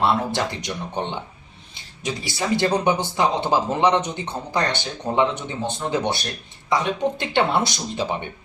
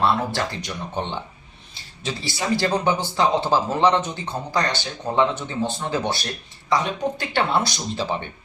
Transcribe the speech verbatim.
মানব জাতির জন্য কল্যাণ। যদি ইসলামী জীবন ব্যবস্থা অথবা মোল্লারা যদি ক্ষমতায় আসে, মোল্লারা যদি মসনদে বসে, তাহলে প্রত্যেকটা মানুষ সুবিধা পাবে।